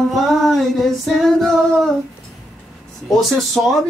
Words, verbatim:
Vai descendo. Sim. Ou você sobe